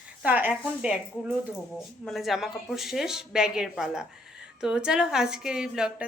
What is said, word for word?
তা এখন ব্যাগগুলো ধোবো, মানে জামা কাপড় শেষ, ব্যাগের পালা। তো চলো আজকে এই ব্লগটা